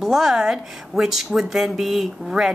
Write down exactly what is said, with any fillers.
blood, which would then be red